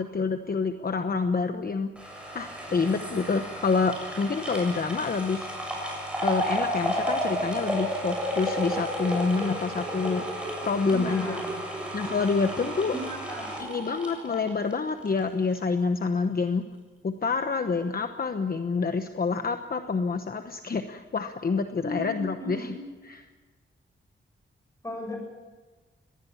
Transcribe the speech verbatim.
detil-detil orang-orang baru yang ah ribet gitu. Kalau mungkin kalau drama lebih uh, enak ya, misalkan ceritanya lebih fokus di satu momen atau satu problem aja. Nah kalau di webtoon tuh ini banget, melebar banget, dia dia saingan sama geng utara, geng apa, geng dari sekolah apa, penguasa apa, kayak wah ribet gitu, akhirnya drop deh. Kalau